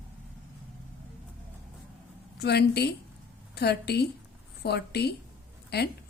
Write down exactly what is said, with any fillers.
twenty, thirty, forty and